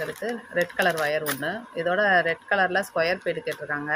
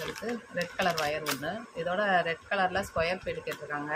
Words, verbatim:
இருக்குது. Red colour wire ஒன்று. இதோட ரெட் கலரில் ஸ்கொயர் பீடு கேட்டிருக்காங்க.